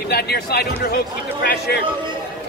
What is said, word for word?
Keep that near side underhook, keep the pressure.